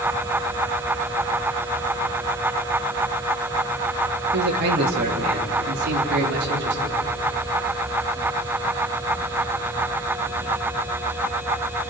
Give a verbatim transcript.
He was a kindness sort of man, and seemed very much interested.